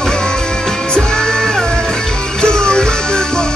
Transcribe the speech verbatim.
Time to the whipping boy.